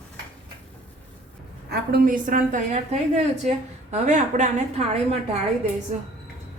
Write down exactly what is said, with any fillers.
આપણું મિશ્રણ તૈયાર થઈ ગયું છે. હવે આપણે આને થાળીમાં ઢાળી દઈશું.